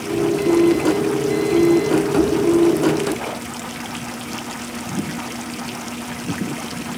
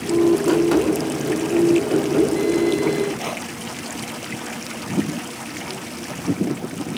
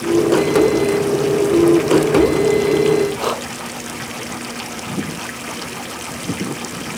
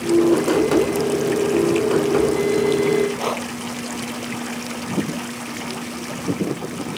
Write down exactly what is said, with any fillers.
(no speech)